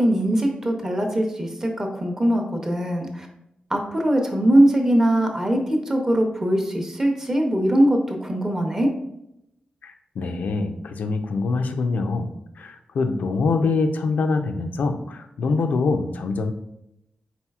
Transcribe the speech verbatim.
인식도 달라질 수 있을까 궁금하거든. 앞으로의 전문직이나 아이티 쪽으로 보일 수 있을지 뭐 이런 것도 궁금하네. 네, 그 점이 궁금하시군요. 그 농업이 첨단화되면서 농부도 점점